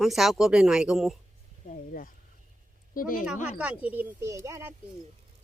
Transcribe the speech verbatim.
ของสาวกบได้หน่อยก็มูใช่ล่ะคือได้เอาฮอดก่อนที่ดินเตะย่าด้านตี